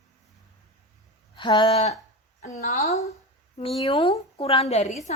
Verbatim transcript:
H nol mu kurang dari